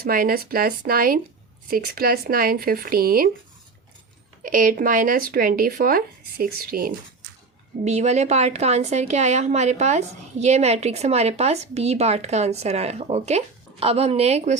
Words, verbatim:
minus plus nine, six plus nine, fifteen, eight minus twenty-four, sixteen. B वाले part का answer क्या आया हमारे पास, ये मैट्रिक्स हमारे पास बी पार्ट का आंसर आया. ओके, अब हमने